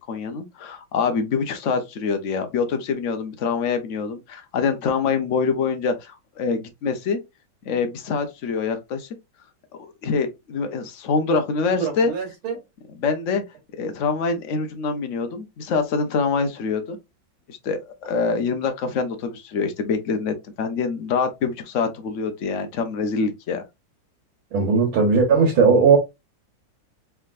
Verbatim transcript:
Konya'nın. Abi bir buçuk saat sürüyordu ya. Bir otobüse biniyordum, bir tramvaya biniyordum. Zaten tramvayın boylu boyunca e, gitmesi e, bir saat sürüyor yaklaşık. Şey, son durak üniversite. üniversite. Ben de e, tramvayın en ucundan biniyordum. Bir saat zaten tramvay sürüyordu. İşte e, yirmi dakika falan da otobüs sürüyor. İşte bekledim ettim falan diye rahat bir buçuk saati buluyordu yani. Tam rezillik ya. Ya bunu tabii canım işte o, o